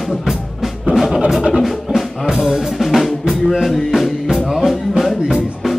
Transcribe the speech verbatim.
I hope you'll be ready. Are you ready?